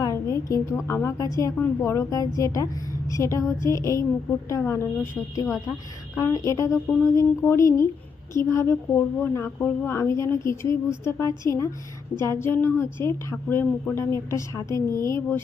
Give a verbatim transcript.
পারবে। কিন্তু আমার কাছে এখন বড় কাজ যেটা সেটা হচ্ছে এই মুকুটটা বানানো, সত্যি কথা। কারণ এটা তো কোনো দিন করিনি, কিভাবে করব না করব আমি যেন কিছুই বুঝতে পারছি না। যার জন্য হচ্ছে ঠাকুরের মুকুট আমি একটা সাথে নিয়ে বসে